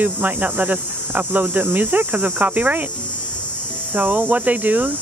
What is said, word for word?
YouTube might not let us upload the music because of copyright. So what they do